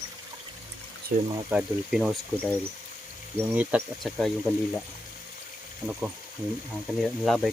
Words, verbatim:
So yung mga kadol, pinost ko dahil yung itak at saka yung kandila, ano ko, yung, ang kanila nilabay